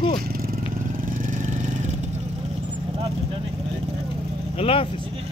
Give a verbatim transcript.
شكور. الله حافظ.